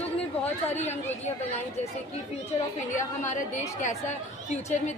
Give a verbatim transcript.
लोग ने बहुत सारी रंगोलियाँ बनाई, जैसे कि फ्यूचर ऑफ इंडिया, हमारा देश कैसा फ्यूचर में